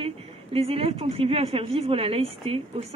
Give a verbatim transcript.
Les élèves contribuent à faire vivre la laïcité au sein